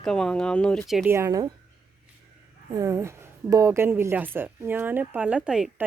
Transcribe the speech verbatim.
ഒക്കെ വാങ്ങാവുന്ന ഒരു ചെടിയാണ് ബോഗൻവില്ലാസ്. ഞാൻ പല തൈ